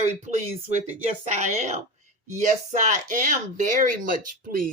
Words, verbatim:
very pleased with it. Yes, I am. Yes, I am very much pleased.